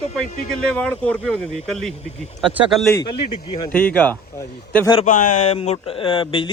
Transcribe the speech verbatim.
ਤੋਂ ਪੈਂਤੀ ਕਿੱਲੇ ਵਾਣ ਕੋਰ ਪਿਓ ਦਿੰਦੀ ਕੱਲੀ ਡਿੱਗੀ। ਅੱਛਾ ਕੱਲੀ ਕੱਲੀ ਡਿੱਗੀ। ਹਾਂਜੀ ਠੀਕ ਆ। ਹਾਂਜੀ ਤੇ ਫਿਰ ਬਿਜਲੀ